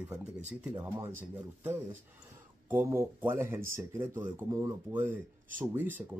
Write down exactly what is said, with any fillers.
diferentes que existen, y les vamos a enseñar a ustedes cómo, cuál es el secreto de cómo uno puede subirse con